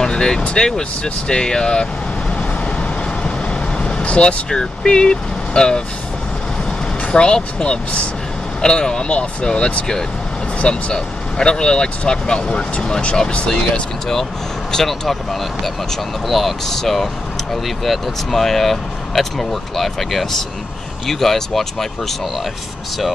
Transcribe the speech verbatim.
Today, today was just a uh, cluster beep of problems. I don't know, I'm off though, that's good. That's a thumbs up. I don't really like to talk about work too much, obviously you guys can tell, because I don't talk about it that much on the vlogs, so I leave that, that's my, uh, that's my work life, I guess, and you guys watch my personal life, so.